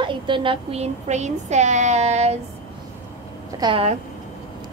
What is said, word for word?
Ito na Queen Princess. Saka